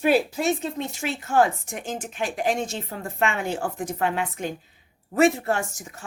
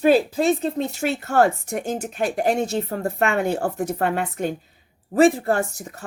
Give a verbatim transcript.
Spirit, please give me three cards to indicate the energy from the family of the Divine Masculine with regards to the